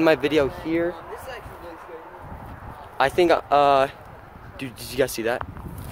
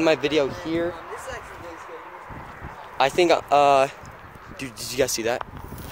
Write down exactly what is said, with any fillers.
My video here. I think, uh, dude, did you guys see that?